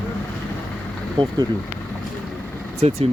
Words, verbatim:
Повторю, це ціна.